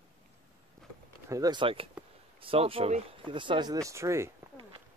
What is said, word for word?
It looks like saltram. Oh, the size yeah. of this tree.